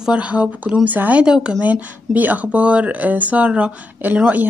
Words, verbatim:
فرحة وبقدوم سعادة وكمان بأخبار سارة الرائية